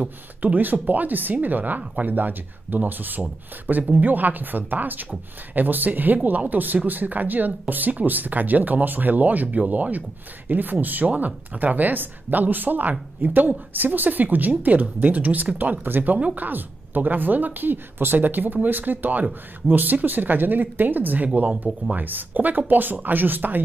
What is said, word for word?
Tudo isso pode sim melhorar a qualidade do nosso sono. Por exemplo, um biohacking fantástico é você regular o teu ciclo circadiano. O ciclo circadiano, que é o nosso relógio biológico, ele funciona através da luz solar. Então, se você fica o dia inteiro dentro de um escritório, por exemplo, é o meu caso. Estou gravando aqui, vou sair daqui e vou para o meu escritório. O meu ciclo circadiano ele tende a desregular um pouco mais. Como é que eu posso ajustar